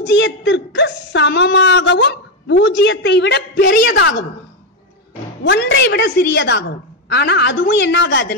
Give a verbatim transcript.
பூஜ்ஜியத்திற்கு சமமாகவும் பூஜ்ஜியத்தை விட பெரியதாகவும் ஒன்றை விட சிறியதாகவும். ஆனா அதுவும் என்ன ஆகாது,